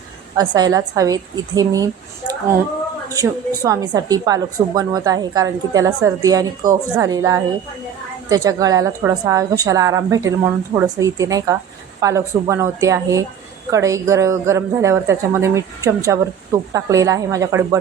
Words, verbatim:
असायलाच हवेत। इथे मी शिव स्वामीसाठी पालक सूप बनवत आहे, कारण की त्याला सर्दी आणि कफ झालेला आहे, त्याच्या गळ्याला थोडासा घशाला आराम भेटेल म्हणून थोडंसं इथे नाही का पालक सूप बनवते आहे। कढई गर गरम झाल्यावर त्याच्यामध्ये मी चमच्यावर तूप टाकलेलं आहे, माझ्याकडे बट